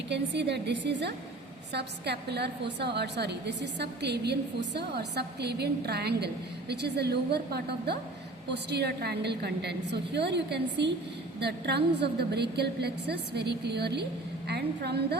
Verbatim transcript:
You can see that this is a subscapular fossa, or sorry, this is subclavian fossa or subclavian triangle, which is the lower part of the posterior triangle content. So here you can see the trunks of the brachial plexus very clearly, and from the